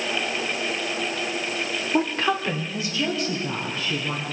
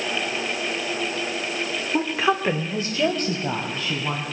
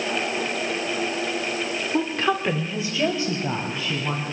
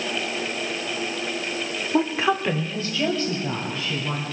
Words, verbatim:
What company has Josie got? She wondered.